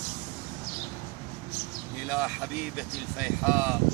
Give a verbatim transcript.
إلى حبيبة الفيحاء